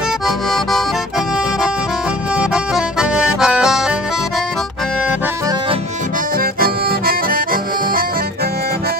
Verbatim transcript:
(no speech)